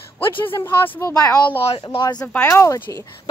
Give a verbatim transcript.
which is impossible by all law laws of biology.